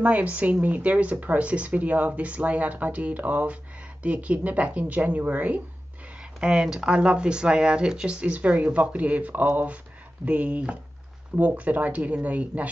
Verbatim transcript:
You may have seen me, there is a process video of this layout I did of the echidna back in January, and I love this layout. It just is very evocative of the walk that I did in the National